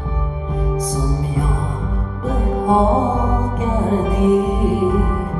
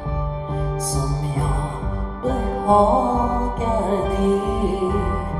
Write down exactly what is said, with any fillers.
som jag behagar dig.